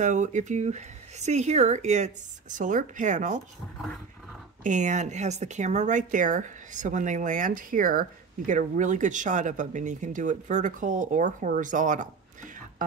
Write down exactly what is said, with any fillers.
So if you see here, it's solar panel and it has the camera right there. So when they land here, you get a really good shot of them, and you can do it vertical or horizontal.